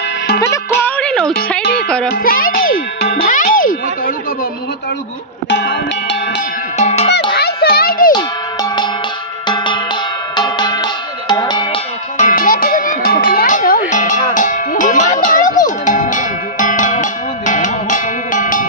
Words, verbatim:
कते कोड़ी no side करो साइड भाई मुंह तळु को मुंह तळु को भाई साइड देखो यार मुंह तळु को